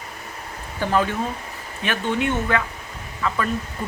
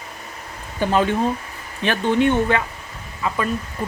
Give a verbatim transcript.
तर माऊली हो, या दोन्ही ओव्या आपण